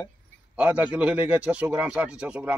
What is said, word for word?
आधा किलो ही ले गए छह सौ ग्राम, साठ से छह सौ ग्राम